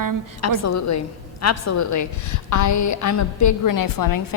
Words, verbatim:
Absolutely, absolutely. I, I'm a big Renee Fleming fan.